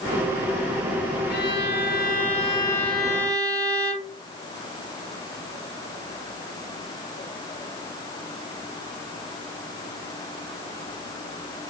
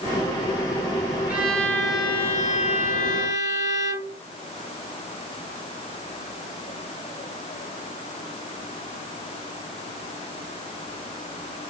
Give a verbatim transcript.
(no speech)